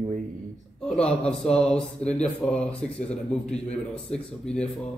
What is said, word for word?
U A E. Oh no, I've, so I was in India for six years and I moved to U A E when I was six, so I've been there for